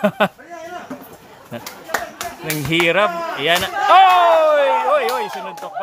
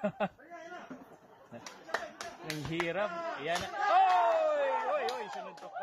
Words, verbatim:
Nang hirap. Ayan. Oy! Oy! Oy! Sunod to.